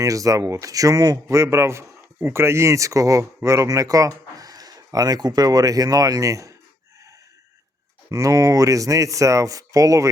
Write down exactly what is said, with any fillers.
ніж завод. Чому вибрав українського виробника, а не купив оригінальні? Ну, різниця в половину.